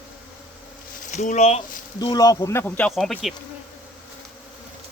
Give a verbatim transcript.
ดูรอดูรอผมนะผมจะเอาของไปเก็บ